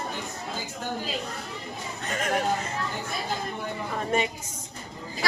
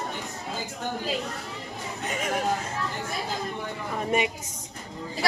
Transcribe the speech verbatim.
Next, next daw. Next. Uh, next.